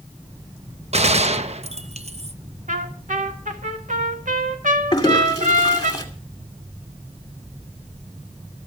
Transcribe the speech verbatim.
(no speech)